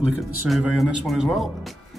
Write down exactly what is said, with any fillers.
Look at the survey on this one as well.